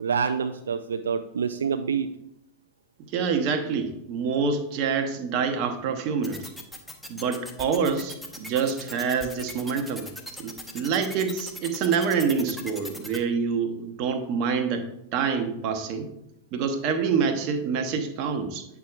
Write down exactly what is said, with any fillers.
random stuff without missing a beat. Yeah, exactly. Most chats die after a few minutes, but ours just has this momentum. Like it's it's a never-ending scroll where you don't mind the time passing because every message message counts.